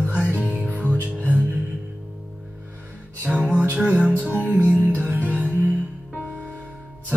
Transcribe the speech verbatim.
海里浮沉。像我这样聪明的人